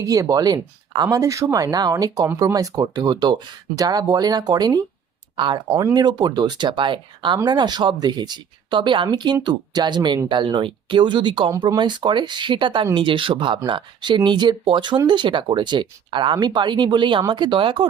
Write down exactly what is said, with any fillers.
গিয়ে বলেন আমাদের সময় না অনেক কম্প্রোমাইজ করতে হতো, যারা বলে না করেনি আর অন্যের ওপর দোষ চাপায়। আমরা না সব দেখেছি, তবে আমি কিন্তু জাজমেন্টাল নই। কেউ যদি কম্প্রোমাইজ করে সেটা তার নিজস্ব ভাবনা, সে নিজের পছন্দে সেটা করেছে, আর আমি পারিনি বলেই আমাকে দয়া কর।